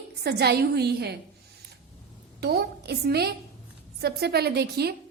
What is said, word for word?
सजाई हुई है। तो इसमें सबसे पहले देखिए